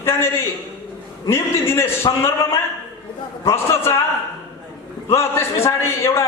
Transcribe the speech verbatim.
त्यहाँनेरि नियुक्ति दिने सन्दर्भमा भ्रष्टाचार र त्यस पछाडि एउटा